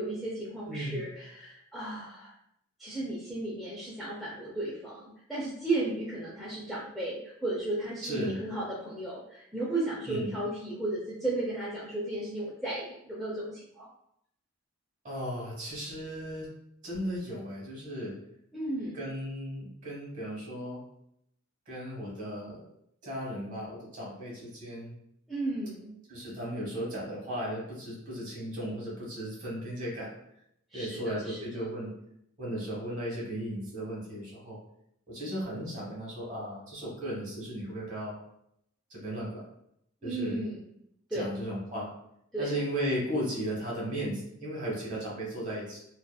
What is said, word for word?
有一些情况嗯。是，啊，其实你心里面是想要反驳对方，但是鉴于可能他是长辈，或者说他是你是。很好的朋友，你又不想说嗯。挑剔，或者是真的跟他讲说这件事情我在意，有没有这种情况？啊，其实真的有诶，就是嗯。跟跟比方说跟我的家人吧，我的长辈之间，嗯。就是他们有时候讲的话也不知不知轻重，或者不知分边界感，对，是的说来说是的。去就问问的时候，问到一些别隐私的问题的时候，我其实很想跟他说：“啊，这是我个人的私事，你可不可以不要这边乱管。”就是嗯，讲对。这种话，但是对。因为顾及了他的面子，因为还有其他长辈坐在一起。